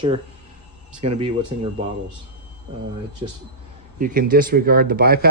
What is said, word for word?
Sure, it's going to be what's in your bottles. Uh, it just, you can disregard the bypass